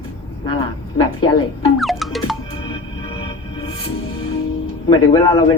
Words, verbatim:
น่ารักแบบพี่อเล็กหมายถึงเวลาเราเป็น